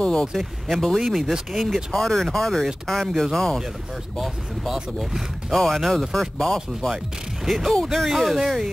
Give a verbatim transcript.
difficulty, and believe me, this game gets harder and harder as time goes on. Yeah, the first boss is impossible. Oh, I know. The first boss was like, it, oh, there he oh, is. There he is.